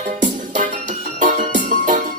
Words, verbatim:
(no speech)